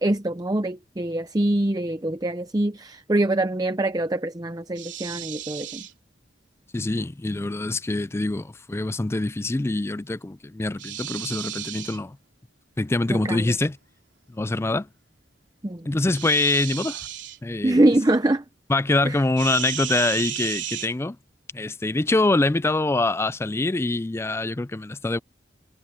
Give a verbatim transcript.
esto, ¿no? De que así, de coquetear y así, porque pues, también para que la otra persona no se ilusione y todo eso. Sí, sí, y la verdad es que te digo, fue bastante difícil y ahorita como que me arrepiento, pero pues el arrepentimiento no, efectivamente No como tú cambia. dijiste, no va a hacer nada. Mm. Entonces, pues, ni modo. Eh, Ni modo. va a quedar como una anécdota ahí que, que tengo. Este, y de hecho la he invitado a, a salir y ya yo creo que me la está